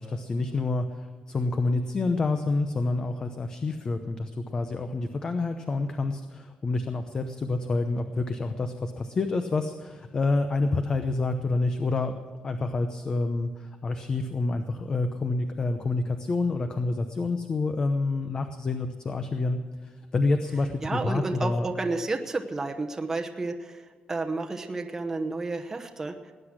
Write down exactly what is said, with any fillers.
dass die nicht nur zum Kommunizieren da sind, sondern auch als Archiv wirken, dass du quasi auch in die Vergangenheit schauen kannst, um dich dann auch selbst zu überzeugen, ob wirklich auch das, was passiert ist, was äh, eine Partei dir sagt oder nicht, oder einfach als ähm, Archiv, um einfach äh, Kommunik äh, Kommunikation oder Konversationen zu, ähm, nachzusehen oder zu archivieren. Wenn du jetzt zum Beispiel Ja, und, und auch organisiert zu bleiben. Zum Beispiel äh, mache ich mir gerne neue Hefte